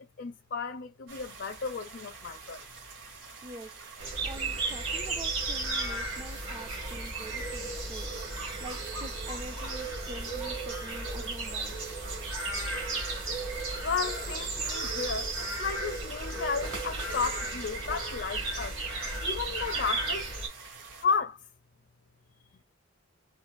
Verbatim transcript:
It inspired me to be a better version of myself. Yes, and talking about swimming make my heart feel very peaceful, like its energy is gently settling around us. Well, same feeling here. It's like the stream carries a soft glow that lights us, even in the darkest thoughts.